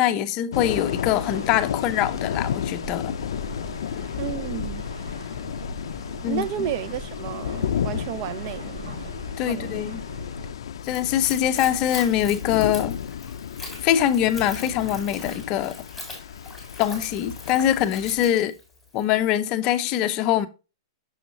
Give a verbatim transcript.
那也是会有一个很大的困扰的啦，我觉得。嗯，那就没有一个什么完全完美的。对对对，真的是世界上是没有一个非常圆满、非常完美的一个东西，但是可能就是我们人生在世的时候，